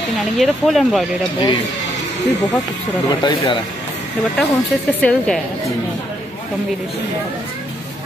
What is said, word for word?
ये तो full embroidered है, बहुत भी बहुत खूबसूरत दुपट्टा ही प्यारा है। दुपट्टा कौन सा इसका सिल्क है, कॉम्बिनेशन।